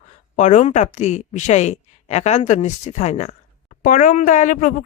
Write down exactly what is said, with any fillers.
পরম প্রাপ্তি বিষয়ে একান্ত নিশ্চিত হয় না। পরম দয়ালু প্রভু